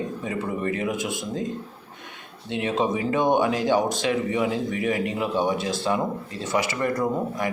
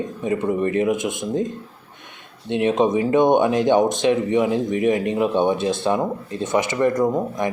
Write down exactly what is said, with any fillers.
మీరు ఇప్పుడు వీడియోలో చూస్తుంది. దీని యొక్క విండో అనేది అవుట్ సైడ్ వ్యూ అనేది వీడియో ఎండింగ్లో కవర్ చేస్తాను. ఇది ఫస్ట్ బెడ్రూము అండ్